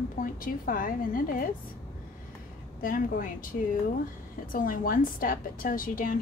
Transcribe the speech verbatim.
one point two five, and it is. Then I'm going to, it's only one step, it tells you down